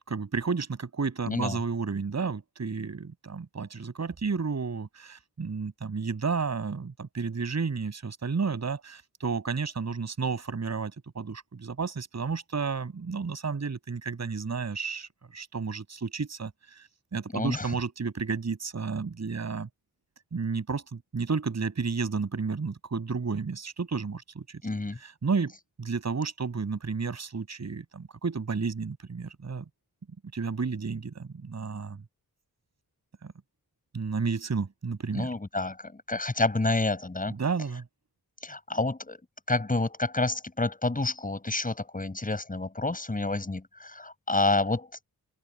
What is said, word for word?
как бы переходишь на какой-то Ну. базовый уровень, да. Вот ты там платишь за квартиру, м, там еда, там передвижение и всё остальное, да, то, конечно, нужно снова формировать эту подушку безопасности, потому что, ну, на самом деле ты никогда не знаешь, э, что может случиться. Эта Ну подушка может тебе пригодиться для не просто не только для переезда, например, на какое-то другое место, что тоже может случиться, Мгм. но и для того, чтобы, например, в случае там какой-то болезни, например, да, у тебя были деньги, да, на э, на медицину, например. Ну да, ка ка хотя бы на это, да? Да-да-да. А вот, э, как бы вот как раз таки про эту подушку вот еще такой интересный вопрос у меня возник. А вот